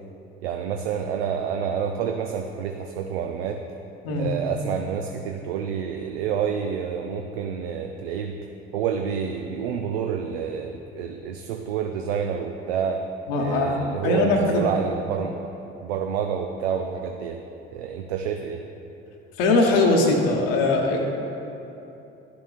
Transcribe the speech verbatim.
يعني مثلا انا انا انا طالب مثلا في كليه حاسبات ومعلومات. آه، امم. اسمع ان ناس كتير تقول لي الاي اي ممكن آه، تلاقيه هو اللي بي- بيقوم بدور السوفت وير ديزاينر وبتاع. ما آه، اللي آه، هو ايوه انا المسؤول عن حاجه. البرم- البرمجه وبتاع والحاجات ديت. آه، انت شايف ايه؟ خلينا نقول لك حاجه بسيطه. آه،